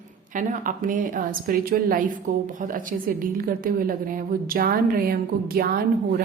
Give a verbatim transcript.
है ना, अपने स्पिरिचुअल लाइफ को बहुत अच्छे से डील करते हुए लग रहे हैं। वो जान रहे हैं, उनको ज्ञान हो रहा